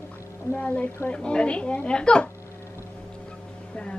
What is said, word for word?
And now they put it in. Ready? Yeah. Go!